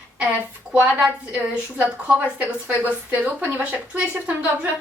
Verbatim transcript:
wkładać, szufladkować tego swojego stylu, ponieważ jak czuję się w tym dobrze,